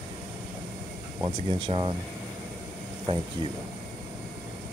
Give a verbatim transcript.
Once again, Sean, thank you.